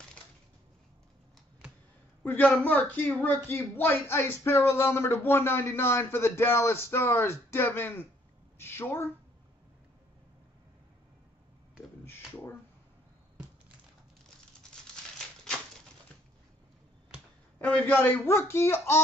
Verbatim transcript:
We've got a marquee rookie, white ice parallel, number to one ninety-nine for the Dallas Stars, Devin Shore. Devin Shore. And we've got a rookie